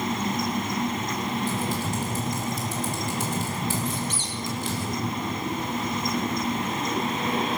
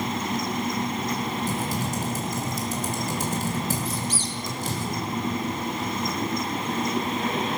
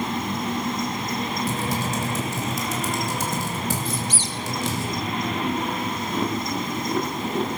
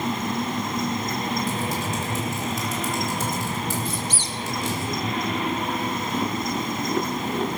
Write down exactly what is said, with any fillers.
(no speech)